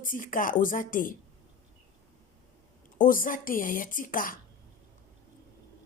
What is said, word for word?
tika ozate ozate ya tika